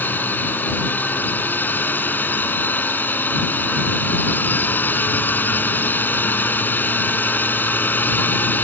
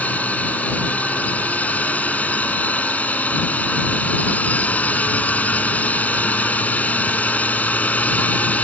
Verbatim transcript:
(no speech)